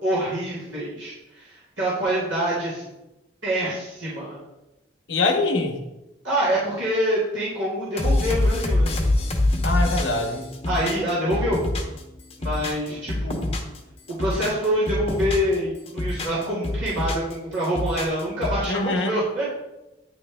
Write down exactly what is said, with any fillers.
horríveis. Aquela qualidade péssima. E aí? Ah, é porque tem como devolver no Brasil, né? Ah, é verdade. Aí ela devolveu. Mas, tipo, o processo para devolver tudo isso, ela ficou muito queimada com o Prova Online, ela nunca mais devolveu. Uhum.